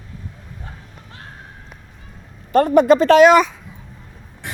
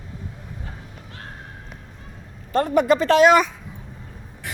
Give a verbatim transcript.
Tara't magkape tayo.